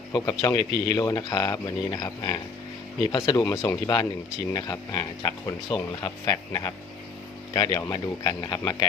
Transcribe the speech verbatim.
พบกับช่อง เอ พี Hero นะครับวันนี้นะครับมีพัสดุมาส่งที่บ้านหนึ่งชิ้นนะครับจากขนส่งนะครับแฟดนะครับก็เดี๋ยวมาดูกันนะครับมาแกะ